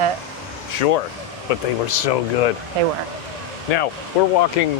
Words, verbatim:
Sure, but they were so good. They were. Now, we're walking